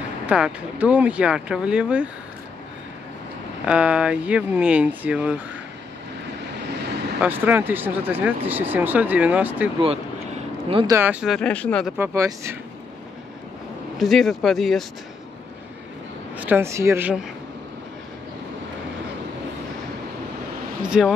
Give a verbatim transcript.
Так, дом Яковлевых, Евментьевых. Построен тысяча семьсот восемнадцатый — тысяча семьсот девяностый год. Ну да, сюда, конечно, надо попасть. Где этот подъезд с консьержем? Где он?